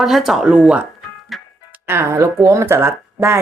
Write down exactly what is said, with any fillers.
ถ้าเจาะรูอ่ะอ่าเรากลัวว่ามันจะรัดได้